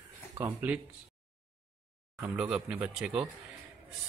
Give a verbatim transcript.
complete हम लोग अपने बच्चे को